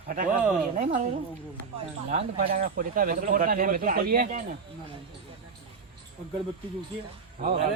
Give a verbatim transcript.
ફટાકા ફોડીએ નહીં મારું લાંદ ફટાકા ફોડી તો હવે તો ફોડતા ને મે તો ફોડીએ અગરબત્તી જોશે હા